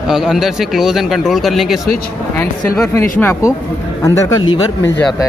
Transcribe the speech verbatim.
अंदर से close and control कर लेंगे स्विच, एंड सिल्वर फिनिश में आपको अंदर का लीवर मिल जाता है।